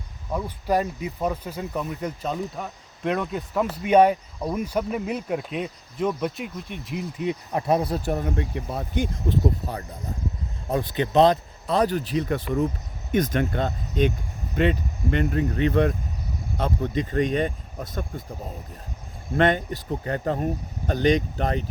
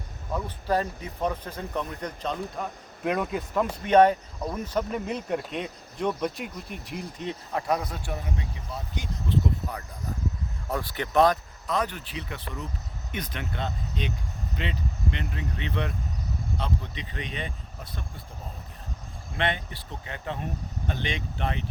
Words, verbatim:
और उस time deforestation commercial चालू था, पेड़ों के स्टम्प्स भी आए और उन सब ने मिल करके जो बची खुची झील थी अठारह सौ चौरानबे के बाद की, उसको फाड़ डाला। और उसके बाद आज उस झील का स्वरूप इस ढंग का एक ब्रेड मेंडरिंग रिवर आपको दिख रही है और सब कुछ तबाह हो गया। मैं इसको कहता हूँ अ लेक डाइड।